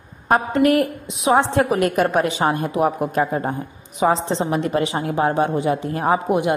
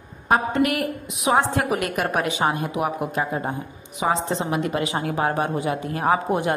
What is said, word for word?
अपने स्वास्थ्य को लेकर परेशान है तो आपको क्या करना है। स्वास्थ्य संबंधी परेशानी बार बार हो जाती हैं, आपको हो जाती